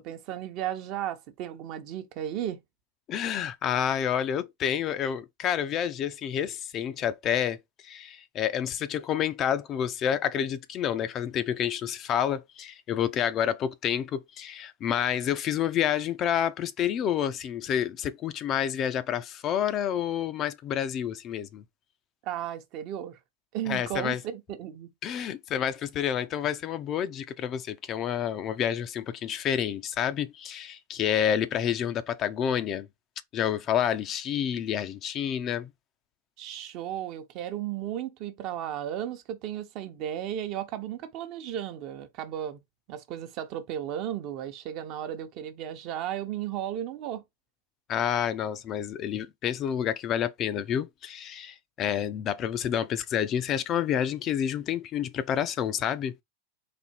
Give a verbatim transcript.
Pensando em viajar, você tem alguma dica aí? Ai, olha, eu tenho, eu, cara, eu viajei assim recente até. É, eu não sei se eu tinha comentado com você, acredito que não, né? Faz um tempinho que a gente não se fala. Eu voltei agora há pouco tempo, mas eu fiz uma viagem para o exterior, assim. Você, você curte mais viajar para fora ou mais pro Brasil, assim mesmo? Ah, exterior. É, você é Com mais, certeza. você é mais pro exterior, né? Então vai ser uma boa dica para você, porque é uma, uma viagem assim um pouquinho diferente, sabe? Que é ali pra região da Patagônia. Já ouviu falar? Ali, Chile, Argentina. Show, eu quero muito ir para lá. Há anos que eu tenho essa ideia e eu acabo nunca planejando. Acaba as coisas se atropelando, aí chega na hora de eu querer viajar, eu me enrolo e não vou. Ai, nossa, mas ele pensa num lugar que vale a pena, viu? É, dá pra você dar uma pesquisadinha. Você acha que é uma viagem que exige um tempinho de preparação, sabe?